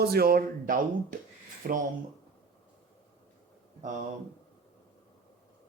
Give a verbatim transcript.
was your doubt from um,